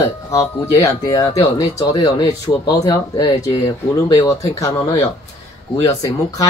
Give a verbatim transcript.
好，估计啊，对啊，对哦，你做这种你出包条，呃，这古龙被我听看到那样，古要什么卡。